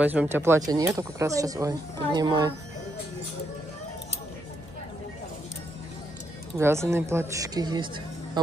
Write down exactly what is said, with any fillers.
Возьмем, у тебя платья нету, как раз сейчас, ой, поднимай. Вязаные платьишки есть.